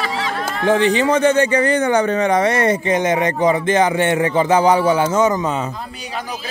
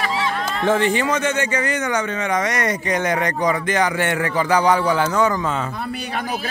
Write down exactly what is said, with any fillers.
Lo dijimos desde que vino la primera vez, que le, recordía, le recordaba algo a la Norma. Amiga, no creo.